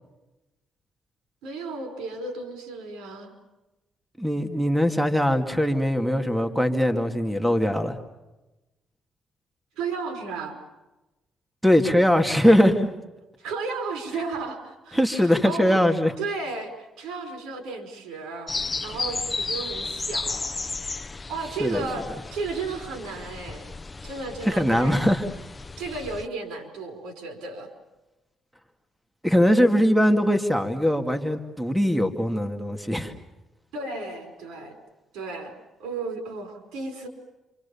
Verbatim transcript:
没有别的东西了呀。你你能想想车里面有没有什么关键的东西你漏掉了？车钥匙啊，对，车钥匙。车钥匙啊。是的，车哦，钥匙。对，车钥匙需要电池，然后体积又很小。哇，这是的，是的。个这个真的很难哎，真的真这很难吗？的这个有一点难度，我觉得。你可能是不是一般都会想一个完全独立有功能的东西？对对对，哦哦，第一次